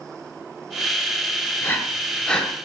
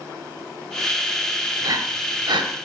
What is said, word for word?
(no speech)